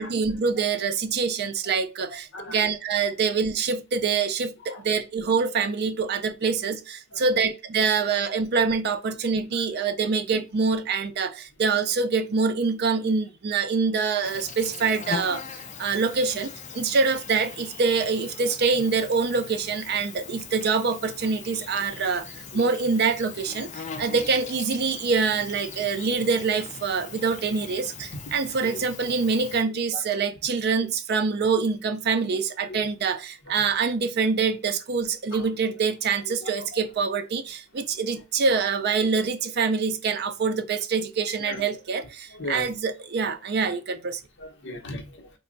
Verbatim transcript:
to improve their uh, situations, like uh, they can uh, they will shift their shift their whole family to other places, so that the uh, employment opportunity uh, they may get more, and uh, they also get more income in uh, in the uh, specified uh, uh, location. Instead of that, if they if they stay in their own location, and if the job opportunities are uh, more in that location, uh, they can easily uh, like uh, lead their life uh, without any risk. And for example, in many countries, uh, like children from low income families attend uh, uh, undefended uh, schools, limited their chances to escape poverty, which rich uh, while rich families can afford the best education and healthcare. Yeah. As yeah, yeah, you can proceed. Yeah, thank you.